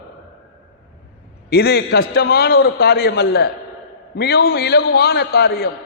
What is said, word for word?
இது கஷ்டமான ஒரு காரியம் அல்ல, மிகவும் இலகுவான காரியம்.